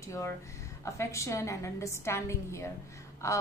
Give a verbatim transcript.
your affection and understanding here.